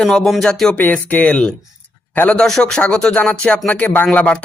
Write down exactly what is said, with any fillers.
নবম জাতীয় pay scale. Hello দর্শক, স্বাগত জানাচ্ছি আপনাকে বাংলা বার্তা